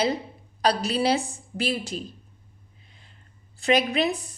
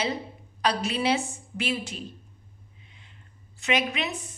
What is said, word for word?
ugliness, beauty. Fragrance